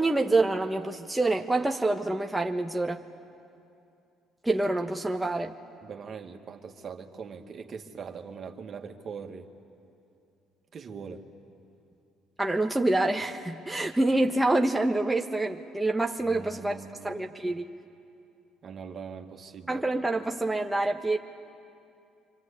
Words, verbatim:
ogni mezz'ora nella mia posizione. Quanta strada potrò mai fare in mezz'ora? Che loro non possono fare. Beh, ma non è quanta strada, è come, e che strada, come la, come la percorri. Che ci vuole? Allora, non so guidare, quindi iniziamo dicendo questo, che il massimo che posso fare è spostarmi a piedi. Ah no, allora non è possibile. Quanto lontano posso mai andare a piedi?